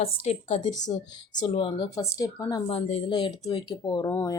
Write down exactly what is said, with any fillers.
first step கதிர் சொ சொல்லுவாங்க first ஸ்டெப்பாக நம்ம அந்த இதில் எடுத்து வைக்க போகிறோம்